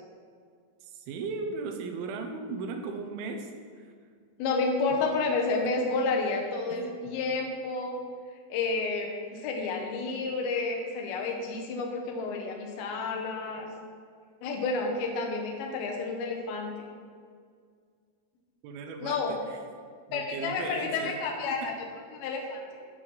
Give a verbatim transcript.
Sí, pero si duran, duran como un mes. No me importa, pero en ese mes volaría todo el tiempo, eh, sería libre, sería bellísimo porque movería mis alas. Ay, bueno, aunque también me encantaría ser un elefante. Un elefante. No, No quieres permítame, permítame ver. cambiarla, yo creo que un elefante.